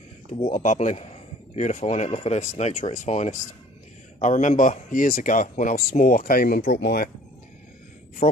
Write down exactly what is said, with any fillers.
the water bubbling. Beautiful, isn't it? Look at this, nature at its finest. I remember years ago when I was small, I came and brought my